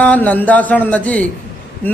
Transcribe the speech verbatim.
નંદાસણ નજીક